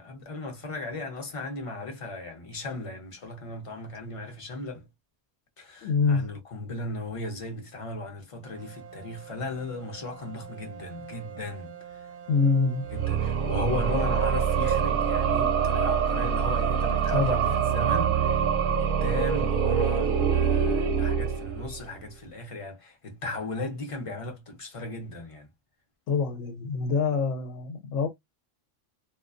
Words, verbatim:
قبل قبل ما اتفرج عليه انا اصلا عندي معرفه يعني شامله، يعني مش هقول لك ان انا متعمق، عندي معرفه شامله مم. عن القنبله النوويه ازاي بتتعمل وعن الفتره دي في التاريخ. فلا لا لا المشروع كان ضخم جدا جدا مم. جدا. وهو نوع انا عارف يخرج يعني بطريقه عبقريه، اللي هو إيه، انت بتتحرك طبعا. في الزمن قدام ورا، ال- الحاجات في النص الحاجات في الاخر، يعني التحولات دي كان بيعملها بط- بشطاره جدا يعني. طبعا يعني ده اه